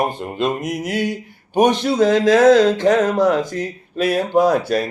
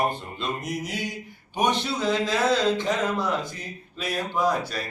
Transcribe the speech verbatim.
စုံစုံညီညီဘိုးရှုခံနဲ့ခံမရှိလျင်ပါကြံ